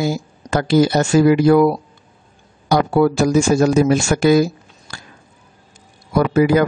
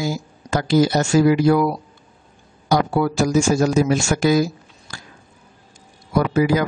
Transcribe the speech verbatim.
ताकि ऐसी वीडियो आपको जल्दी से जल्दी मिल सके और पीडीएफ